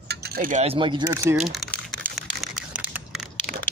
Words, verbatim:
Hey guys, Mikey Drips here.